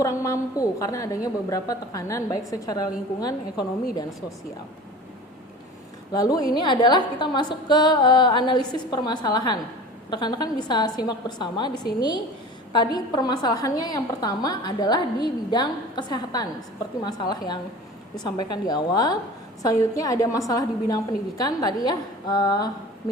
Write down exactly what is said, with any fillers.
kurang mampu karena adanya beberapa tekanan baik secara lingkungan, ekonomi, dan sosial. Lalu ini adalah kita masuk ke uh, analisis permasalahan. Rekan-rekan bisa simak bersama di sini. Tadi permasalahannya yang pertama adalah di bidang kesehatan, seperti masalah yang disampaikan di awal. Selanjutnya ada masalah di bidang pendidikan tadi ya, uh,